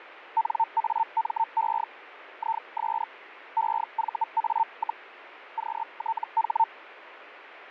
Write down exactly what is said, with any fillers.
(no speech)